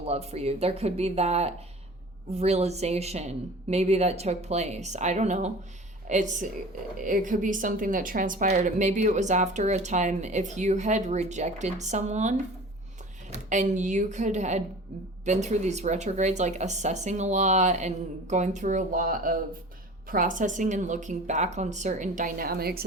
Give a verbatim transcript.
love for you. There could be that realization. Maybe that took place. I don't know. It's it could be something that transpired. Maybe it was after a time, if you had rejected someone and you could had been through these retrogrades, like assessing a lot and going through a lot of processing and looking back on certain dynamics